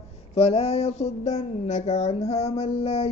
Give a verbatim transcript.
فلا يصدنك عنها من لا